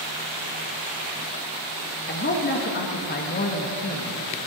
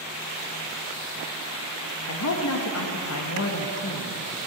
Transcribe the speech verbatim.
I hope not to occupy more than two minutes.